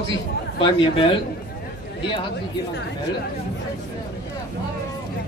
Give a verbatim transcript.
Sich bei mir melden. Hier hat sich jemand gemeldet.